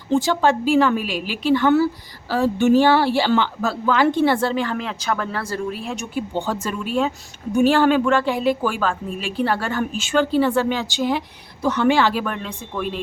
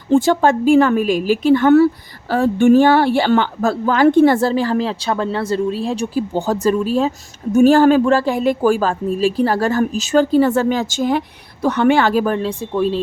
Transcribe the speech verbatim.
ऊँचा पद भी ना मिले, लेकिन हम अ, दुनिया या मा भगवान की नज़र में हमें अच्छा बनना ज़रूरी है, जो कि बहुत ज़रूरी है। दुनिया हमें बुरा कह ले कोई बात नहीं, लेकिन अगर हम ईश्वर की नज़र में अच्छे हैं, तो हमें आगे बढ़ने से कोई नहीं